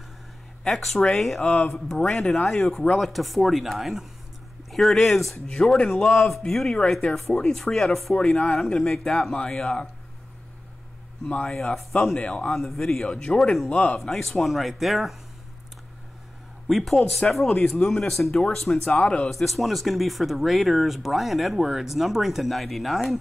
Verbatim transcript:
X-ray of Brandon Aiyuk, relic to forty-nine. Here it is, Jordan Love, beauty right there, forty-three out of forty-nine. I'm going to make that my uh, my uh, thumbnail on the video. Jordan Love, nice one right there. We pulled several of these Luminous Endorsements autos. This one is going to be for the Raiders. Bryan Edwards, numbering to ninety-nine.